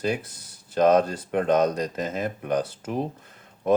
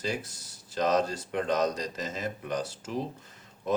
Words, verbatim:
six, charge इस पर डाल देते हैं प्लस टू, और